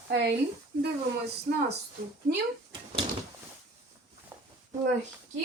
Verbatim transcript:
L. Дивимось наступні. Легкі.